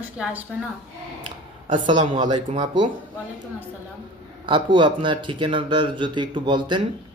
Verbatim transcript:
আজকে আসবে না। আসসালামু আলাইকুম আপু। ওয়ালাইকুম আসসালাম। আপু আপনার ঠিকানাটা যদি একটু বলতেন।